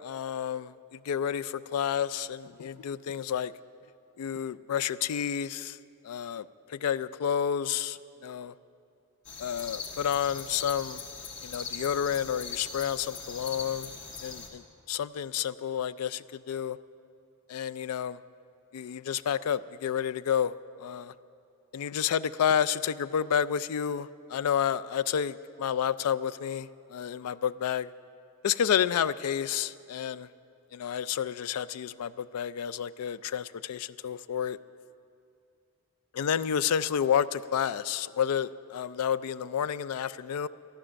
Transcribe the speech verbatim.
Um, you'd get ready for class, and you do things like you brush your teeth, uh, pick out your clothes, you know, uh, put on some, you know, deodorant, or you spray on some cologne, and, and something simple, I guess you could do, and you know, you, you just pack up, you get ready to go, uh, and you just head to class. You take your book bag with you. I know I, I take my laptop with me uh, in my book bag, just because I didn't have a case, and you know, I sort of just had to use my book bag as like a transportation tool for it. And then you essentially walk to class, whether um, that would be in the morning, in the afternoon,